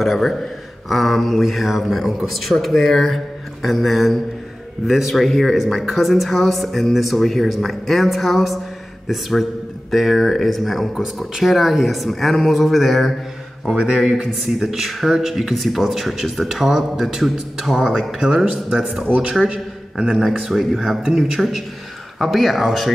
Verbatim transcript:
whatever. Um, we have my uncle's truck there, and then this right here is my cousin's house, and this over here is my aunt's house. This right there is my uncle's cochera. He has some animals over there. Over there you can see the church. You can see both churches. The tall, the two tall like pillars, that's the old church, and then next to it you have the new church. Uh, but yeah, I'll show you